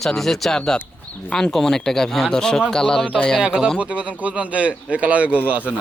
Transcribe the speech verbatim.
সাদিসের চার দাঁত আনকমন একটা গাভী দর্শক, কালার গায়ে আনকমন। প্রতিবেদন খুঁজবেন যে এই কালারের গরু আছে না।